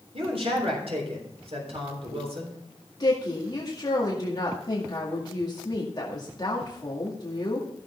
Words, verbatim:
You and Shadrach take it, said Tom to Wilson. Dickie, you surely do not think I would use meat that was doubtful, do you?